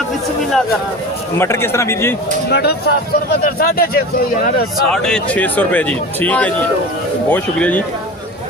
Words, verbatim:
मटर किस तरह वीर जी? मटर सात सौ रुपए साढ़े छे सौ यार साढ़े छे सौ रुपए जी। ठीक है जी, बहुत शुक्रिया जी।